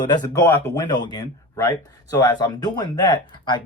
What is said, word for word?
So that's to go out the window again, right? So as I'm doing that, I